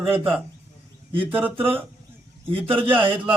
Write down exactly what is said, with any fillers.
वगळता इतरत्र इतर जे आहेत